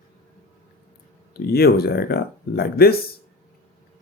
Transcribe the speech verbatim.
तो ये हो जाएगा लाइक दिस।